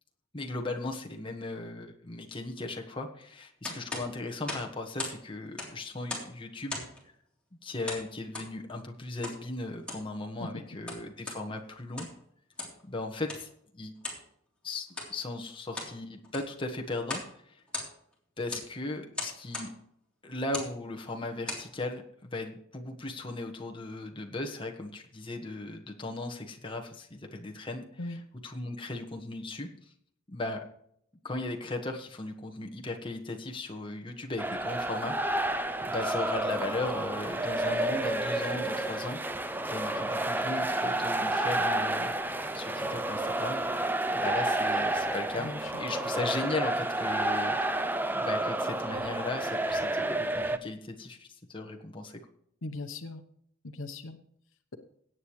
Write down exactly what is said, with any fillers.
Mais globalement, c'est les mêmes, heu, mécaniques à chaque fois et ce que je trouve intéressant par rapport à ça, c'est que justement You YouTube qui est qui est devenu un peu plus has-been, heu, pendant un moment Mmh avec, mh. heu, des formats plus longs, bah, en fait, ils s s'en sont sortis pas tout à fait perdants parce que ce qui là où le format vertical va être beaucoup plus tourné autour de de buzz, c'est vrai comme tu le disais de de tendances et cetera, enfin ce qu'ils appellent des trends, Oui. où tout le monde crée du contenu dessus. Bah, quand il y a des créateurs qui font du contenu hyper qualitatif sur, heu, YouTube avec des grands formats, bah, ça aura de la valeur, heu, dans un an, dans deux ans, dans trois ans. Tu as une équipe de contenu, il faut te le faire, heu, sur TikTok ou Instagram. Bah, là, c'est c'est pas le cas Oui, je et je trouve ça génial en fait que, bah, que de cette manière-là, ça puisse être le contenu qualitatif puisse être récompensé, quoi. Mais bien sûr, mais bien sûr.